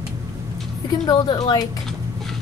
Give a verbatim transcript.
You can build it like